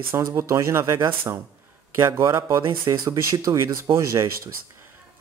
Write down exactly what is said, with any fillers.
são os botões de navegação, que agora podem ser substituídos por gestos.